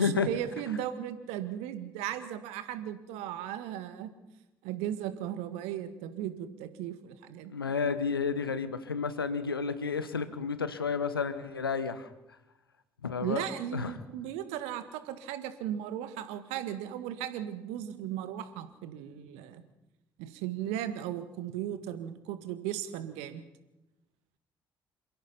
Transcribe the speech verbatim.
هي في دورة تبريد، عايزة بقى حد بتوع آه، أجهزة كهربائية، التبريد والتكييف والحاجات دي. ما هي دي هي دي غريبة، في حين مثلا يجي يقول لك ايه افصل الكمبيوتر شوية مثلا يريح. لا، فبرضه الكمبيوتر أعتقد حاجة في المروحة أو حاجة، دي أول حاجة بتبوظ في المروحة في ال- في اللاب أو الكمبيوتر من كتر بيسخن جامد.